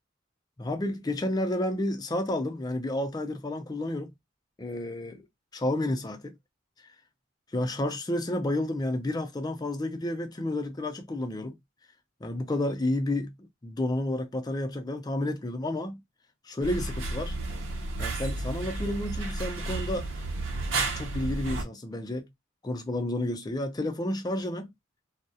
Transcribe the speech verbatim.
Abi geçenlerde ben bir saat aldım. Yani bir altı aydır falan kullanıyorum. Ee, Xiaomi'nin saati. Ya şarj süresine bayıldım. Yani bir haftadan fazla gidiyor ve tüm özellikleri açık kullanıyorum. Yani bu kadar iyi bir donanım olarak batarya yapacaklarını tahmin etmiyordum ama şöyle bir sıkıntı var. Yani sen sana anlatıyorum bunu çünkü sen bu konuda çok bilgili bir insansın bence. Konuşmalarımız onu gösteriyor. Yani telefonun şarjını